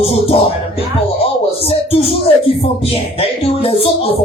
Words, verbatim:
toujours tort. C'est toujours eux qui font bien. Les autres ne font